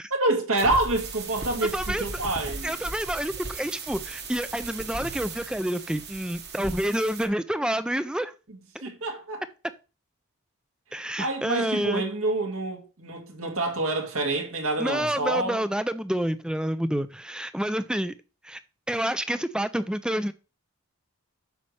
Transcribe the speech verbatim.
Eu não esperava esse comportamento eu também, do seu pai. Eu também não. Ele ficou. Aí, tipo, e aí, na hora que eu vi a cara dele, eu fiquei, hum, talvez eu não devesse ter tomado isso. Aí, mas, tipo, ele não, não, não, não tratou ela diferente, nem nada. Não, não, só... não, não, nada mudou, entendeu? Nada mudou. Mas, assim, eu acho que esse fato,